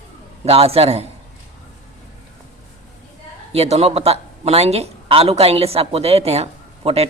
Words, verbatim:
गाजर है। ये दोनों बता बनाएंगे। आलू का इंग्लिश आपको दे देते हैं, पोटैटो।